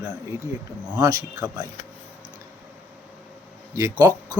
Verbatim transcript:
না এটি একটা মহাশিক্ষা পাই যে কখন